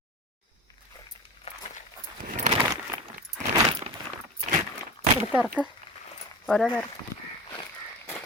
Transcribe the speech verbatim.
എടുത്തിറക്ക് ഓരോ നേരം